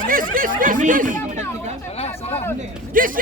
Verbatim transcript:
Gis, gis, gis, gis. Gis.